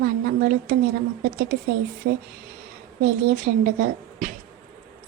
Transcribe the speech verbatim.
വണ്ണം, വെളുത്ത നിറം, മുപ്പത്തെട്ട് സൈസ്, വലിയ ഫ്രണ്ടുകൾ,